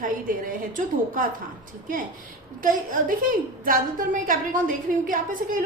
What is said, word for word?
दिखाई दे रहे हैं, जो धोखा था। ठीक है, कई देखिए ज्यादातर मैं कैप्रिकॉर्न देख रही हूँ कि आप ऐसे कई